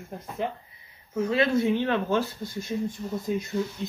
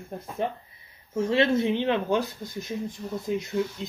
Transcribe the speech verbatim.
je fasse ça. Faut que je regarde où j'ai mis ma brosse parce que je sais que je me suis brossé les cheveux ici.